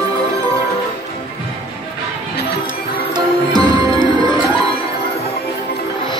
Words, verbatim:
(no speech)